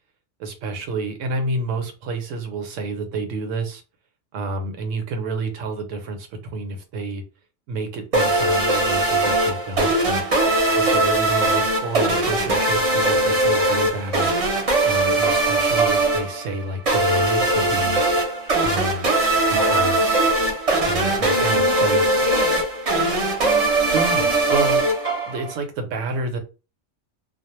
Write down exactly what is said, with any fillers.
especially and I mean, most places will say that they do this, um, and you can really tell the difference between if they make it themselves versus if they don't, like, if they really don't look for the fish and chips and what they say good or bad are, um, and especially if they say, like, the mayonnaise will be, um, because, uh, the mayonnaise is yeah, well, it's like the batter that